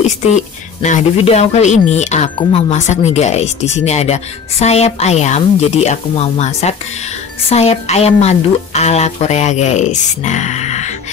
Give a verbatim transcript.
Isti. Nah, di video aku kali ini aku mau masak nih guys. Di sini ada sayap ayam. Jadi aku mau masak sayap ayam madu ala Korea guys. Nah,